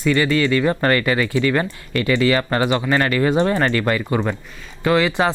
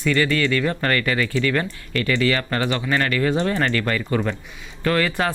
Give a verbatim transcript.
সিরে দিয়ে দিবে, আপনারা এটা রেখে দিবেন। এটা দিয়ে আপনারা যখন এনআইডি হয়ে যাবে এনআইডি বাইর করবেন। তো এই চার